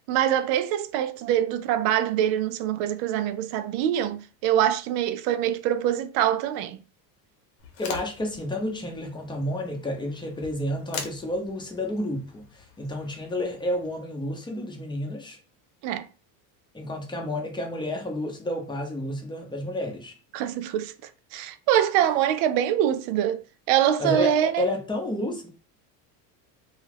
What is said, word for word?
Mas até esse aspecto dele, do trabalho dele não ser uma coisa que os amigos sabiam, eu acho que meio- foi meio que proposital também. Eu acho que assim, tanto o Chandler quanto a Mônica, eles representam a pessoa lúcida do grupo. Então o Chandler é o homem lúcido dos meninos, É, enquanto que a Mônica é a mulher lúcida ou quase lúcida das mulheres. quase lúcida. Eu acho que a Mônica é bem lúcida. Ela só Mas ela é, ela é. é tão lúcida.